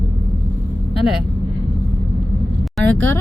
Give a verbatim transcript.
അല്ലേ? മഴക്കാറ്